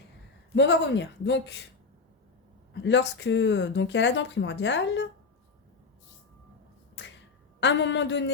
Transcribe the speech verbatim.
Bon, on va revenir. Donc, lorsque donc il y a la dent primordiale, à un moment donné,